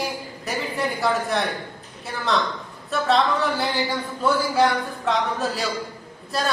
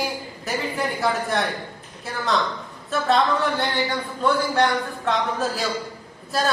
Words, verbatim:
Debits record చేయాలి. ఓకేనమ్మా. So ప్రాబ్లంలో లేని ఐటమ్స్ క్లోజింగ్ బ్యాలెన్సెస్ ప్రాబ్లంలో లేవు. ఇచ్చారా?